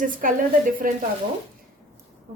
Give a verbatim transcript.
Just colour தான் different ஆகும்.